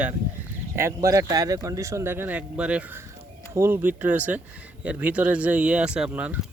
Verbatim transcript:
একবারে টায়ারের কন্ডিশন দেখেন, একবারে ফুল বিট রয়েছে। এর ভিতরে যে ইয়ে আছে আপনার